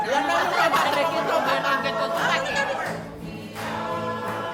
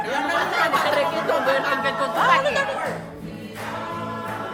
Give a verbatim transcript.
Yan lang yung